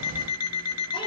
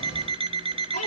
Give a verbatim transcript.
(no speech)